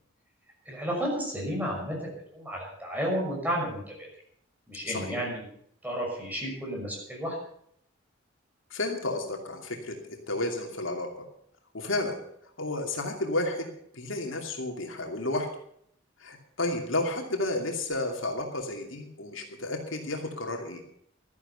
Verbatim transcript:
العلاقات السليمة عامة بتقوم على التعاون والدعم المتبادل، مش إنه صحيح. يعني طرف يشيل كل المسؤولية لوحده. فهمت قصدك عن فكرة التوازن في العلاقة، وفعلا هو ساعات الواحد بيلاقي نفسه بيحاول لوحده. طيب لو حد بقى لسه في علاقة زي دي ومش متأكد ياخد قرار ايه،